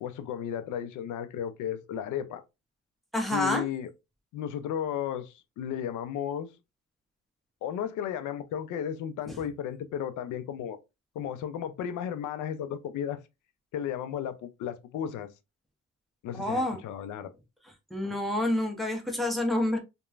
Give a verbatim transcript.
pues su comida tradicional creo que es la arepa. Ajá. Y nosotros le llamamos, o no es que la llamemos, creo que es un tanto diferente, pero también como, como son como primas hermanas estas dos comidas que le llamamos la pu- las pupusas. No sé si has Oh, escuchado hablar. no, nunca había escuchado ese nombre.